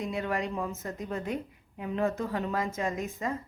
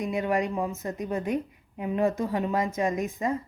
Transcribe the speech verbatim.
સિનિયરવાળી moms હતી બધી, એમનું હતું હનુમાન ચાલીસા